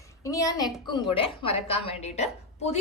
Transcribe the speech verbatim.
ഇനി ഞാൻ നെക്കും കൂടെ വരക്കാൻ വേണ്ടിയിട്ട് പുതിയ